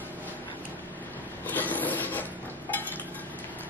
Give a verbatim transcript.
(no speech)